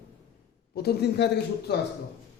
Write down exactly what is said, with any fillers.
প্রথম তিনখানা থেকে সূত্র আসলো।